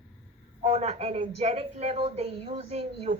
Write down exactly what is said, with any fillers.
on an energetic level, they're using your